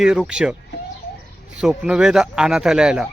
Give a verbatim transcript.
वृक्ष स्वप्नवेद अनाथालयाला